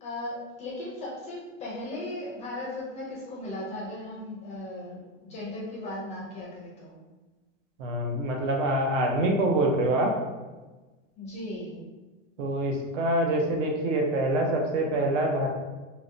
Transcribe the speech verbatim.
अ, लेकिन सबसे पहले भारत रत्न किसको मिला था, अगर हम जेंडर की बात ना किया करें तो? अ, मतलब आ, आदमी को बोल रहे हो आप? जी। तो इसका जैसे देखिए, पहला सबसे पहला